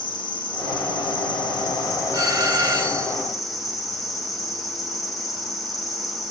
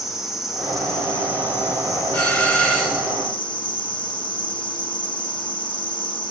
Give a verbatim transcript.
(no speech)